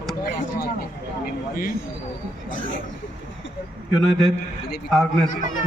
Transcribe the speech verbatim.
United Agnes